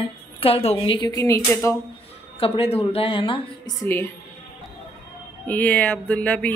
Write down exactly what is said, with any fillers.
कल धोऊंगी क्योंकि नीचे तो कपड़े धुल रहे हैं ना, इसलिए। ये अब्दुल्ला भी